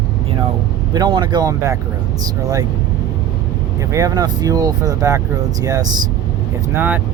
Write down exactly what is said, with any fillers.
you know, we don't want to go on back roads. Or like, if we have enough fuel for the back roads, yes. If not,